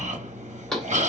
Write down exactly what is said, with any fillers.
(no speech)